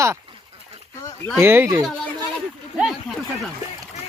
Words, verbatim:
এই রে